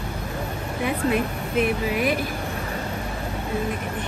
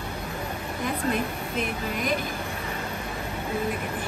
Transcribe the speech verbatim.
That's my favorite. And look at this.